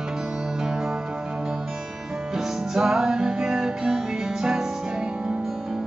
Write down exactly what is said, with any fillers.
This time again can be testing.